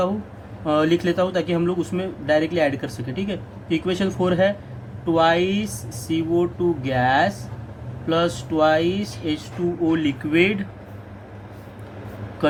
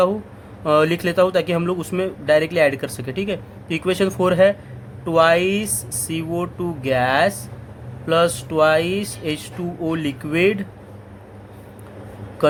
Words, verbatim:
हूँ लिख लेता हूँ ताकि हम लोग उसमें डायरेक्टली ऐड कर सके, ठीक है। तो इक्वेशन फोर है twice C O two gas plus twice H two O liquid